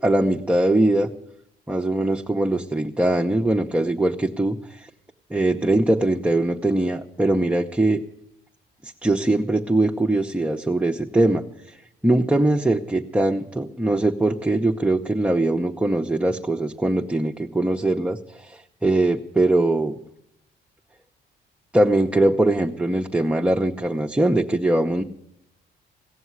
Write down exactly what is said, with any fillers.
a la mitad de vida, más o menos como a los treinta años, bueno, casi igual que tú, eh, treinta, treinta y uno tenía, pero mira que yo siempre tuve curiosidad sobre ese tema. Nunca me acerqué tanto, no sé por qué, yo creo que en la vida uno conoce las cosas cuando tiene que conocerlas, eh, pero también creo, por ejemplo, en el tema de la reencarnación, de que llevamos